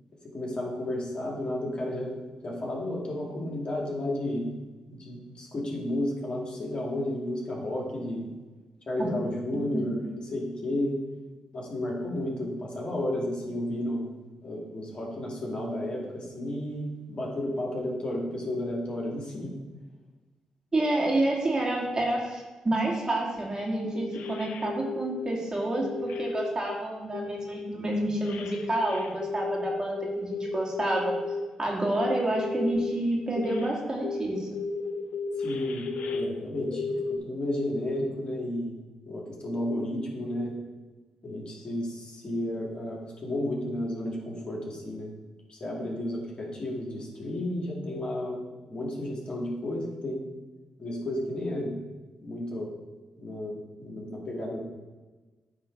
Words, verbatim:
Você começava a conversar, do nada o cara já já falava: "Ô, tô numa comunidade lá de de discutir música lá não sei da onde, de música rock, de Charlie Brown Júnior e não sei quê". Nossa, me marcou muito, eu passava horas, assim, ouvindo, hã, os rock nacional da época, assim, e batendo papo aleatório com pessoas aleatórias, assim. E é e assim, era era f mais fácil, né, a gente se conectava com pessoas, porque gostavam da mesma do mesmo estilo musical ou gostava da banda que a gente gostava. Agora eu acho que a gente perdeu bastante isso. Sim, é, realmente, ficou tudo mais genérico, né, e a questão do algoritmo, né, a gente se se a acostumou muito na zona de conforto, assim, né. Tipo, você abre ali os aplicativos de streaming, já tem lá um monte de sugestão de coisa que tem às vezes coisa que nem é muito na na na pegada